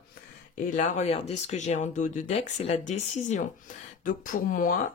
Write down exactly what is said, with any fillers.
Et là, regardez ce que j'ai en dos de deck, c'est la décision. Donc pour moi,